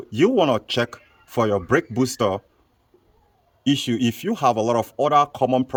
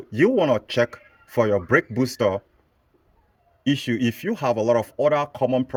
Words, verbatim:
you want to check for your brake booster issue if you have a lot of other common problems